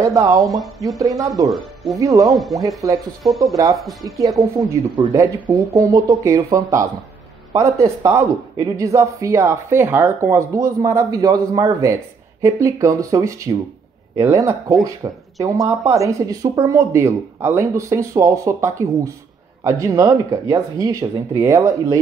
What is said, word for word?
da alma e o treinador, o vilão com reflexos fotográficos e que é confundido por Deadpool com o motoqueiro fantasma. Para testá-lo, ele o desafia a ferrar com as duas maravilhosas Marvettes, replicando seu estilo. Helena Kouchka tem uma aparência de supermodelo, além do sensual sotaque russo. A dinâmica e as rixas entre ela e Lady